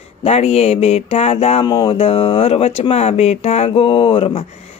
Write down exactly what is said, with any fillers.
દાળીએ બેઠા દામોદર, વચમાં બેઠા ગોરમાં,